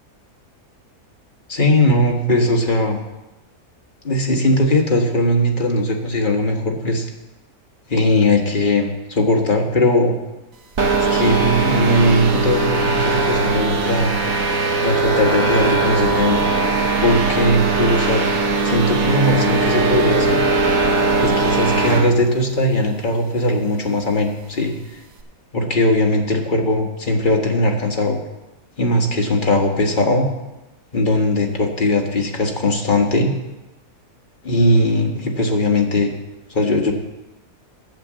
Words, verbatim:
Sí, no, pues, o sea, es- siento que de todas formas, mientras no se consiga algo mejor, pues eh, hay que soportar, pero es que no, no he encontrado como muchas otras cosas para, para tratar de apoyarme con ese tema, porque, pues, o sea, siento que lo máximo que se podría hacer es quizás que hagas de tu estadía en el trabajo, pues, algo mucho más ameno, ¿sí? Porque obviamente el cuerpo siempre va a terminar cansado, y más que es un trabajo pesado, donde tu actividad física es constante, y, y pues obviamente, o sea, yo, yo